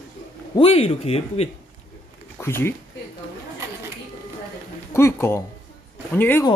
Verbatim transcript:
왜 이렇게 예쁘게 그지? 그니까 아니 애가